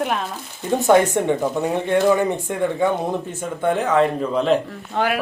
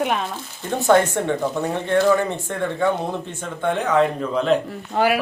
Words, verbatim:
ഇതും സൈസ് ഉണ്ട് കേട്ടോ. അപ്പൊ നിങ്ങൾക്ക് ഏത് വേണമെങ്കിൽ മിക്സ് ചെയ്തെടുക്കാം. മൂന്ന് പീസ് എടുത്താൽ ആയിരം രൂപ അല്ലേ?